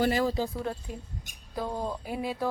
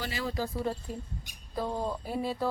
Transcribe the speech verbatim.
આવ્યો હતો સુરતથી, તો એને તો